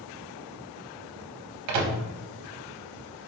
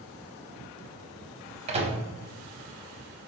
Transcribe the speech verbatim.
(no speech)